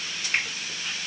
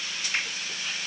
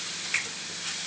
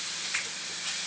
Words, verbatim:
(no speech)